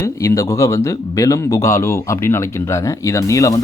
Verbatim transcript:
இந்த குகை வந்து பெலும் குகாலு அப்படின்னு அழைக்கின்றாங்க. இதன் நீளம் வந்து